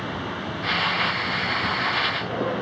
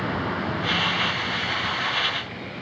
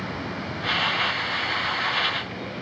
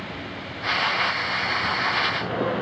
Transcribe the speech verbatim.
(no speech)